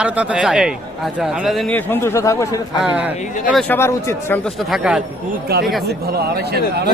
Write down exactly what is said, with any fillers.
আরো তত চাই। আচ্ছা আমরা যে নিয়ে সন্তুষ্ট থাকবো সেটা থাকি না, এই জায়গায় তবে সবার উচিত সন্তুষ্ট থাকা। ঠিক আছে, ভালো আড়াইশো